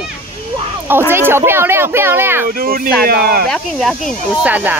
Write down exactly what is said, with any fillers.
哦，这一球漂亮漂亮，有闪哦，不要紧不要紧，有闪啦。